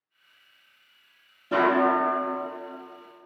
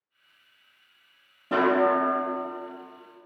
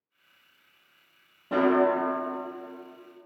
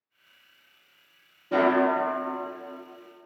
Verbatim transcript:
(no speech)